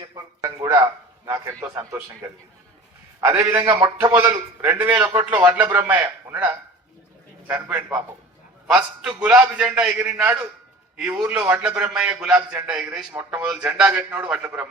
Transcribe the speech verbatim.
కూడా నాకు ఎంతో సంతోషం కలిగింది. అదేవిధంగా మొట్టమొదలు రెండు వేల ఒకటిలో వడ్ల బ్రహ్మయ్య ఉన్నాడా, చనిపోయింది పాపం. ఫస్ట్ గులాబీ జెండా ఎగిరినాడు ఈ ఊర్లో వడ్ల బ్రహ్మయ్య గులాబీ జెండా ఎగిరేసి మొట్టమొదలు జెండా కట్టినాడు వడ్ల బ్రహ్మయ్య.